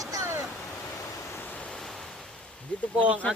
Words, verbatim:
Dito po ang